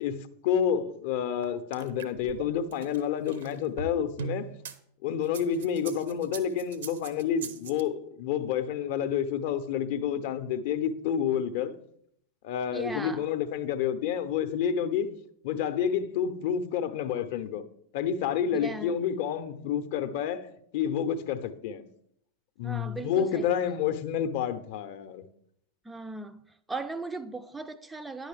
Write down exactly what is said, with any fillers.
इसको चांस देना चाहिए। तो जो फाइनल वाला जो मैच होता है उसमें उन दोनों के बीच में ईगो प्रॉब्लम होता है, लेकिन वो फाइनली वो वो बॉयफ्रेंड वाला जो इशू था उस लड़की को वो चांस देती है कि तू गोल कर, uh, yeah. दोनों डिफेंड कर रही होती हैं वो, इसलिए क्योंकि वो चाहती है कि तू प्रूव कर अपने बॉयफ्रेंड को, ताकि सारी लड़कियों yeah. भी कॉम प्रूव कर पाए कि वो कुछ कर सकती हैं। हाँ, वो कितना इमोशनल पार्ट था यार। हाँ, और ना मुझे बहुत अच्छा लगा